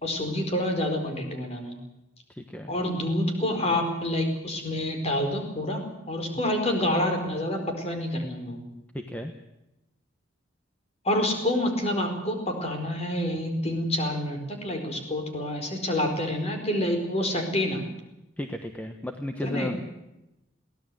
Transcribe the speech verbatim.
और सूजी थोड़ा ज़्यादा क्वांटिटी में डालना। ठीक है। और दूध को आप लाइक उसमें डाल दो पूरा, और उसको हल्का गाढ़ा रखना, ज़्यादा पतला नहीं करना। ठीक है। और उसको मतलब आपको पकाना है तीन चार मिनट तक, लाइक उसको थोड़ा ऐसे चलाते रहना कि लाइक वो सटे ना। ठीक है ठीक है, मतलब नीचे से।